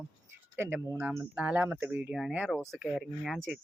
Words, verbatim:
ഇതെൻ്റെ മൂന്നാമത്തെ നാലാമത്തെ വീഡിയോ ആണ് റോസ് കെയറിങ് ഞാൻ